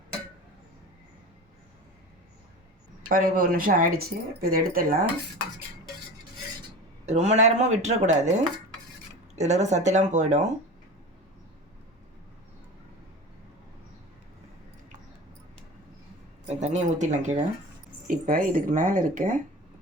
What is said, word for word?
பாருங்க, ஒரு நிமிஷம் ஆயிடுச்சு. இப்போ இதை எடுத்துடலாம். ரொம்ப நேரமும் விட்டுறக்கூடாது, இதில் ஒரு சத்தெல்லாம் போயிடும். தண்ணியை ஊற்றிடலாம் கீழே. இப்போ இதுக்கு மேலே இருக்க